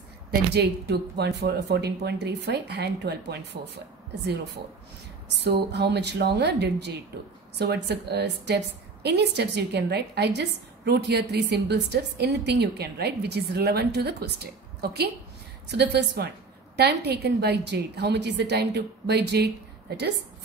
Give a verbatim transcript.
Then J took fourteen point three five and twelve point four five zero four. So how much longer did J took? So what's the uh, steps? Any steps you can write. I just wrote here three simple steps. Anything you can write which is relevant to the question. Okay. So the first one, time taken by J. How much is the time took by J? That is